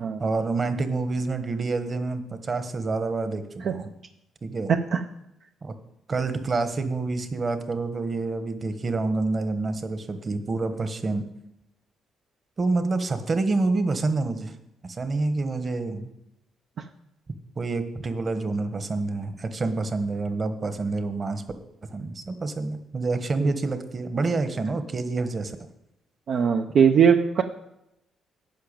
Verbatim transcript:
हाँ। और romantic movies में डीडीएलजे में पचास से ज्यादा बार देख चुका हूँ। ठीक है। और कल्ट क्लासिक मूवीज की बात करो तो ये अभी देख ही रहा हूँ, गंगा जमुना सरस्वती, पूरा पश्चिम। तो मतलब सब तरह की मूवी पसंद है मुझे। ऐसा नहीं है कि मुझे कोई एक पर्टिकुलर जोनर पसंद है। एक्शन पसंद है या लव पसंद है, रोमांस पसंद है, सब पसंद है मुझे। एक्शन भी अच्छी लगती है, बढ़िया एक्शन हो, केजीएफ जैसा। केजीएफ का